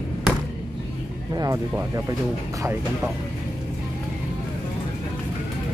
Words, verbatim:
ไม่เอาดีกว่าเดี๋ยวไปดูไข่กันต่อ